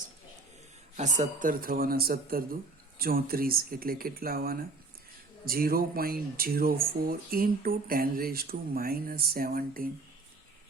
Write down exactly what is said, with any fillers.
આ સત્તર થવાના, સત્તર દુ ચોત્રીસ, એટલે કેટલા આવવાના? Zero point zero four into ten raised two minus seventeen.